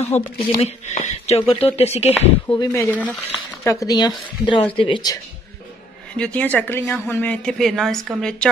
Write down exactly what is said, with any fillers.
होगी जिमें चौकर धोते सीगे वो भी मैं जो ना रख दी दराज दे विच। जुत्तियां चक लियां, हुण मैं इत्थे फेरना इस कमरे